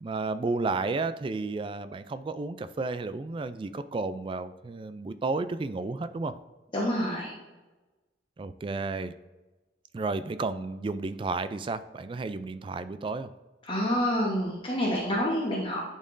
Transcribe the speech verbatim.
Mà bù lại á thì, à, bạn không có uống cà phê hay là uống, ơ, gì có cồn vào, ơ, buổi tối trước khi ngủ hết, đúng hông? Đúng rồi. Ô kê. Rồi vậy còn dùng điện thoại thì sao? Bạn có hay dùng điện thoại buổi tối hông? Ờ, cái này bạn nói bạn hỏi